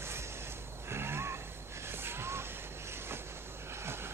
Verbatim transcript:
(no speech)